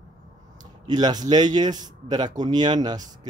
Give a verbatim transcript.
y las leyes draconianas que